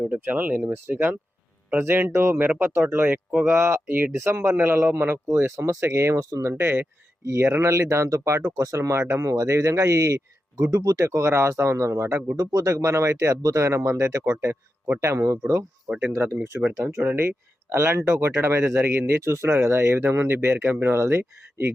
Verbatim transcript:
YouTube channel. నేను మీ Srikanth. Present మిరప తోటలో ఎక్కువగా ఈ డిసెంబర్ నెలలో మనకు సమస్యకి ఏమొస్తుందంటే ఈ ఎర్రనల్లి, దాంతోపాటు కొసలు మారడము, అదేవిధంగా ఈ గుడ్డు పూత ఎక్కువగా రాస్తూ ఉందన్నమాట. గుడ్డు పూతకు మనం అయితే అద్భుతమైన మందు అయితే కొట్టే కొట్టాము ఇప్పుడు కొట్టిన తర్వాత మీకు చూపెడతాను చూడండి. అలాంటి కొట్టడం అయితే జరిగింది. చూస్తున్నారు కదా ఏ విధంగా ఉంది బేర్ కంపెనీ వాళ్ళది. ఈ